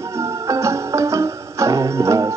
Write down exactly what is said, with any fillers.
And